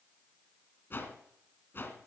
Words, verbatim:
(no speech)